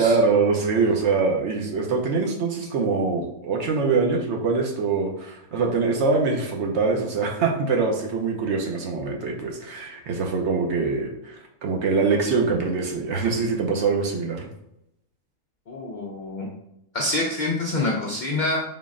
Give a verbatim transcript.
Claro, sí, o sea, y estaba, tenía entonces como ocho o nueve años, lo cual esto, o sea, tenía, estaba en mis facultades, o sea, pero sí fue muy curioso en ese momento y pues esa fue como que, como que la lección que aprendí ese día. No sé si te pasó algo similar. Uh, así accidentes en la cocina.